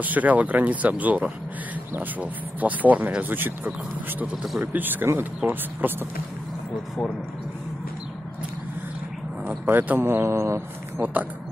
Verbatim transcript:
Расширяла границы обзора нашего в платформе. Звучит как что-то такое эпическое, но это просто, просто в платформе. Поэтому вот так.